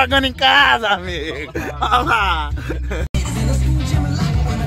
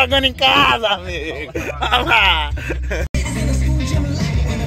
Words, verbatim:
Chegando em casa, amigo. Olha lá.